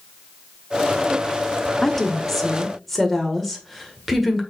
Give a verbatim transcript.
"I didn't see," said Alice, peeping